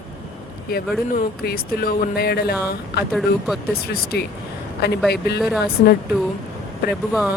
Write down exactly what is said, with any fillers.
ఎవడును క్రీస్తులో ఉన్న ఎడల అతడు కొత్త సృష్టి అని బైబిల్లో రాసినట్టు ప్రభువ